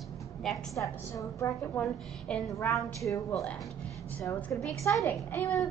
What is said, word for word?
next episode. Bracket one and round two will end. So it's going to be exciting. Anyway,